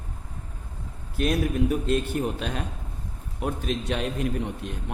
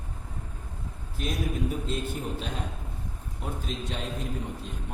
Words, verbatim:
केंद्र बिंदु एक ही होता है और त्रिज्याएं भिन्न भिन्न होती है।